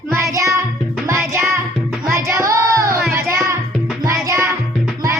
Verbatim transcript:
मजा मजा मजा ओ मजा मजा मजा